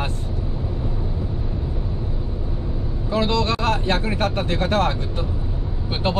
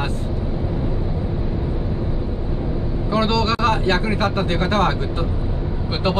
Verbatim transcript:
この動画が役に立ったという方はグッドグッドボ